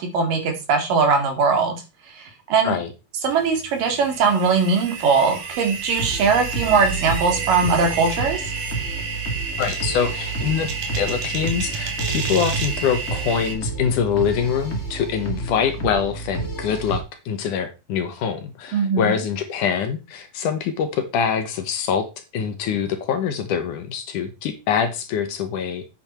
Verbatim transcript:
people make it special around the world. And Right. some of these traditions sound really meaningful. Could you share a few more examples from other cultures? Right. So in the Philippines, people often throw coins into the living room to invite wealth and good luck into their new home. Whereas in Japan, some people put bags of salt into the corners of their rooms to keep bad spirits away